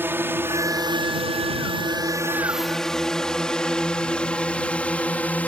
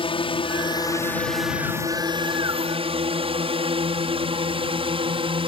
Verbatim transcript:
(no speech)